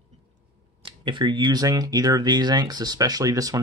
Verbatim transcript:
If you're using either of these inks, especially this one